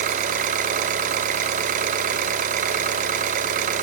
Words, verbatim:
(no speech)